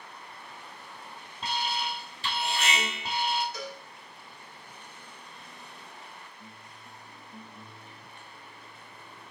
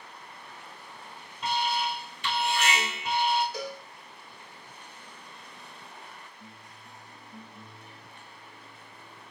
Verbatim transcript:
(no speech)